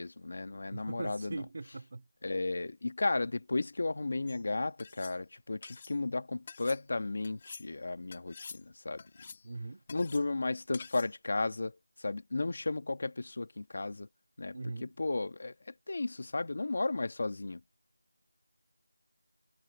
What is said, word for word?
mesmo, né? Não é namorada, Sim. não. É, e, cara, depois que eu arrumei minha gata, cara, tipo, eu tive que mudar completamente a minha rotina, sabe? Uhum. Não durmo mais tanto fora de casa, sabe? Não chamo qualquer pessoa aqui em casa, né? Porque, Uhum. pô, é, é tenso, sabe? Eu não moro mais sozinho.